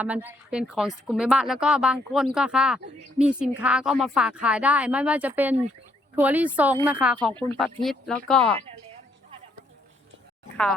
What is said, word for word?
มันเป็นของกลุ่มแม่บ้านแล้วก็บางคนก็ค่ะมีสินค้าก็มาฝากขายได้ไม่ว่าจะเป็นถั่วลิสงนะคะของคุณประพิษแล้วก็ค่ะ